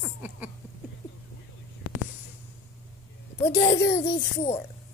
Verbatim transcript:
What the heck are these for?